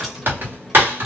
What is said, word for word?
(no speech)